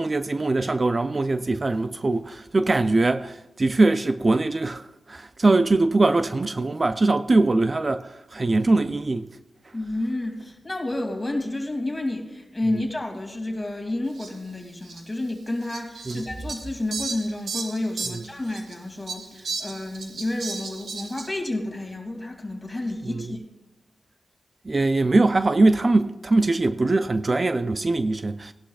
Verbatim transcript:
梦见自己梦里在上高，然后梦见自己犯什么错误，就感觉的确是国内这个教育制度，不管说成不成功吧，至少对我留下了很严重的阴影。嗯，那我有个问题，就是因为你，嗯，你找的是这个英国他们的医生嘛，就是你跟他是在做咨询的过程中，会不会有什么障碍？比方说，嗯、呃，因为我们文文化背景不太一样，会不会他可能不太理解？也也没有还好，因为他们他们其实也不是很专业的那种心理医生。